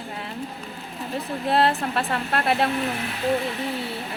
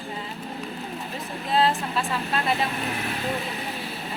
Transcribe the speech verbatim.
kan. Terus juga sampah-sampah kadang menumpuk ini